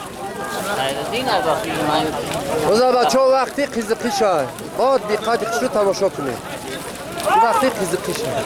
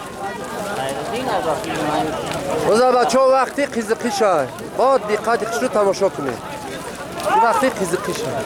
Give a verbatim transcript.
اوزا بچه ها وقتی قیزقی شد باید دقت خشو تماشا کنید وقتی قیزقی شد